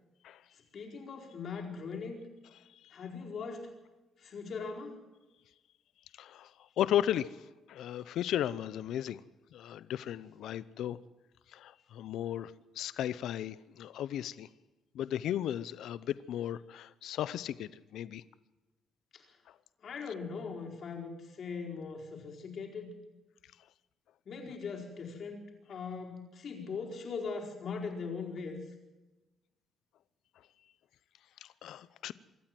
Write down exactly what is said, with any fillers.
Speaking of Matt Groening, have you watched Futurama? Oh, totally. Uh, Futurama is amazing. Uh, different vibe though, uh, more sci-fi, uh, obviously, but the humor is a bit more sophisticated, maybe. I don't know if I would say more sophisticated, maybe just different. Uh, see, both shows are smart in their own ways.